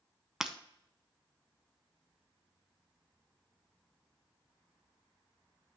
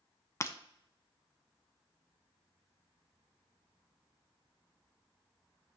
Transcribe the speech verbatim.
(no speech)